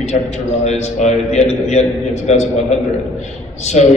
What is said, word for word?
Temperature rise by the end of the, the end of two thousand one hundred. So